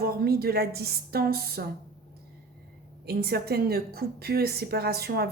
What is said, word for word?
avoir mis de la distance et une certaine coupure et séparation avec